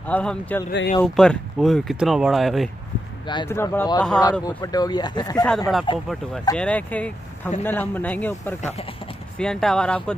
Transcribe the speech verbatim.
अब हम चल रहे हैं ऊपर। वो कितना बड़ा है भाई, इतना बड़ा पहाड़ पोपट हो गया। इसके साथ बड़ा पोपट हुआ। कह रहे थे थंबनेल हम बनाएंगे ऊपर का। सियंटा वाला आपको